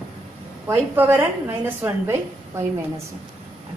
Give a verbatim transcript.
y power n minus one by y minus one.